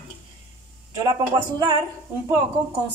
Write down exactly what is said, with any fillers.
Yo la pongo a sudar un poco con